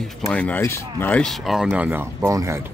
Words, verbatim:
He's playing nice, nice. Oh, no, no, bonehead.